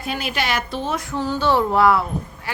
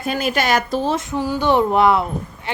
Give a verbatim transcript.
দেখেন এটা এত সুন্দর, ওয়াও।